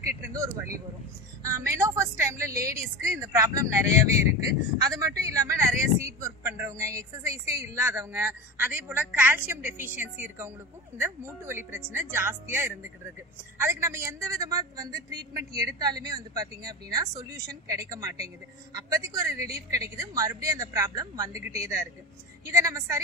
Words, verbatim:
கிட்ட இருந்து ஒரு வலி வரும். மெனோபாஸ் டைம்ல லேடிஸ்க்கு இந்த ப்ராப்ளம் நிறையவே இருக்கு. அது மட்டும் இல்லாம நிறைய சீட் ஒர்க் பண்றவங்க, எக்ஸசைஸே இல்லாதவங்க, அதே போல கால்சியம் டெஃபிஷியன்சி இருக்கவங்களுக்கும் இந்த மூட்டு வலி பிரச்சனை ஜாஸ்தியா இருந்துகிட்டு இருக்கு. அதுக்கு நம்ம எந்த விதமா வந்து ட்ரீட்மெண்ட் எடுத்தாலுமே வந்து பாத்தீங்க அப்படின்னா சொல்யூஷன் கிடைக்க மாட்டேங்குது. அப்போதைக்கு ஒரு ரிலீஃப் கிடைக்குது, மறுபடியும் அந்த ப்ராப்ளம் வந்துகிட்டே தான் இருக்கு. இதை நம்ம சரி